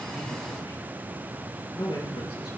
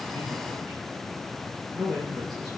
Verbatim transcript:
No entrances.